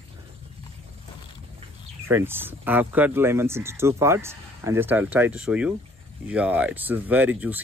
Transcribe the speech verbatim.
Friends, I have cut the lemons into two parts and just I'll try to show you. Yeah, it's very juicy.